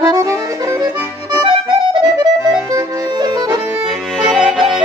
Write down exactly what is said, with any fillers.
(no speech)